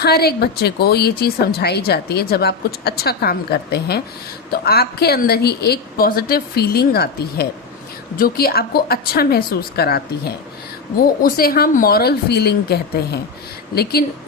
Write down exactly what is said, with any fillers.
हर एक बच्चे को ये चीज़ समझाई जाती है, जब आप कुछ अच्छा काम करते हैं तो आपके अंदर ही एक पॉजिटिव फीलिंग आती है जो कि आपको अच्छा महसूस कराती है। वो उसे हम मॉरल फीलिंग कहते हैं। लेकिन